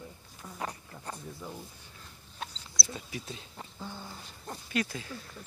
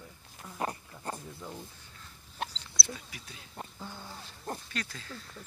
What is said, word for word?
А, как ее зовут? Это Питри. А, Питри.